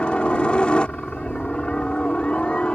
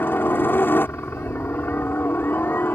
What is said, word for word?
(no speech)